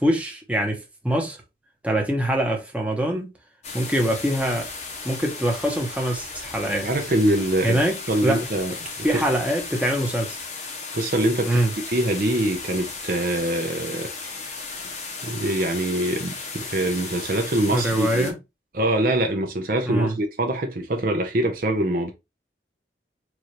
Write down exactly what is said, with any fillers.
فيهوش يعني في مصر تلاتين حلقة في رمضان ممكن يبقى فيها ممكن تلخصهم في خمس حلقات. عارف ان هناك لا في حلقات تتعمل مسلسل. القصة اللي انت بتحكي فيها دي كانت يعني في المسلسلات المصري رواية اه لا لا المسلسلات المصري اتفضحت في الفترة الأخيرة بسبب الموضوع